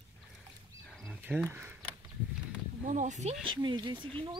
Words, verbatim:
Okay. Aman o finch miydi? Sigino